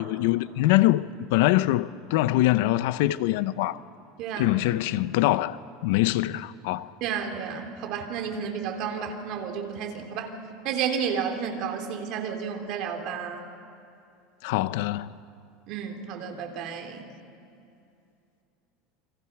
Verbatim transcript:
有的人家就本来就是不让抽烟的，然后他非抽烟的话，对啊，这种其实挺不道德的，没素质啊。对啊对啊，好吧，那你可能比较刚吧，那我就不太行，好吧。那今天跟你聊天很高兴，下次有机会我们再聊吧。好的。嗯，好的，拜拜。